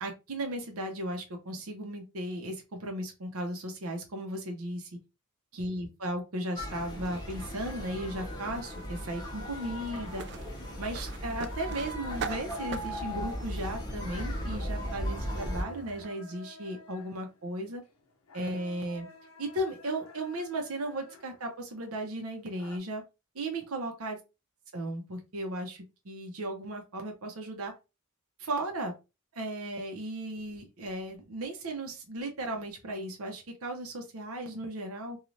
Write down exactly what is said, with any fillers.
Aqui na minha cidade eu acho que eu consigo me ter esse compromisso com causas sociais, como você disse, que foi algo que eu já estava pensando, né, e eu já faço, que é sair com comida, mas até mesmo ver se existem grupos já também que já fazem esse trabalho, né, já existe alguma coisa. Eh, e tam eu eu mesmo assim não vou descartar a possibilidade de ir na igreja e me colocar à disposição, porque eu acho que de alguma forma eu posso ajudar fora, eh, e, eh, nem sendo s literalmente para isso, eu acho que causas sociais no geral